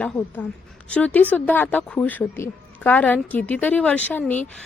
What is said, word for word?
होता. श्रुती सुद्धा आता खुश होती, कारण कितीतरी वर्षांनी